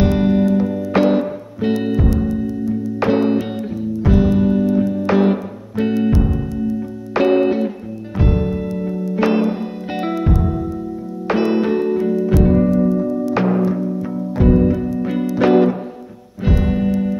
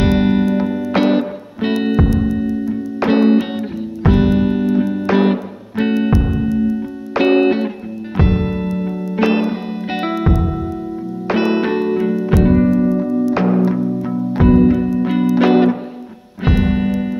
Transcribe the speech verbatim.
(no speech)